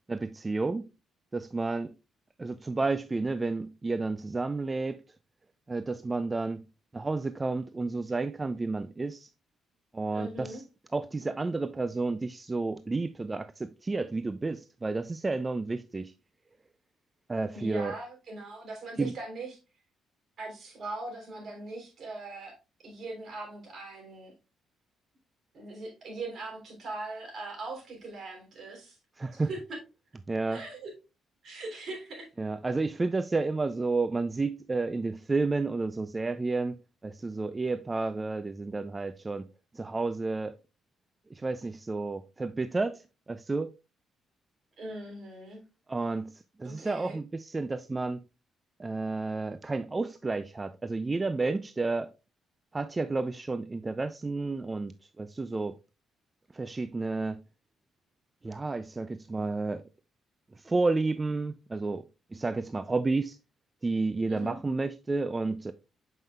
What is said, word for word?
'ner Beziehung, dass man also, zum Beispiel, ne, wenn ihr dann zusammenlebt, äh, dass man dann nach Hause kommt und so sein kann, wie man ist und Mhm. dass auch diese andere Person dich so liebt oder akzeptiert, wie du bist, weil das ist ja enorm wichtig, äh, für Ja, genau, dass man sich die dann nicht als Frau dass man dann nicht, äh, jeden Abend ein si jeden Abend total, äh, aufgeglammt ist. Ja. Ja, also, ich finde das ja immer so man sieht, äh, in den Filmen oder so Serien, weißt du, so Ehepaare, die sind dann halt schon zu Hause, ich weiß nicht, so verbittert, weißt du? Mhm. Und das ist ja auch Okay. 'n bisschen, dass man, äh, keinen Ausgleich hat. Also, jeder Mensch, der hat ja, glaube ich, schon Interessen und, weißt du, so verschiedene, ja, ich sage jetzt mal, Vorlieben, also, ich sage jetzt mal Hobbys, die jeder Mhm. machen möchte und